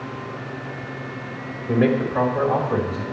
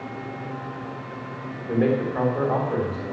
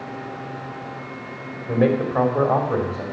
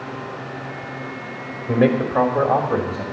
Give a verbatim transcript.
We make the proper offerings and